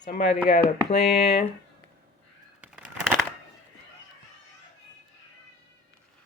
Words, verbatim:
Somebody got a plan.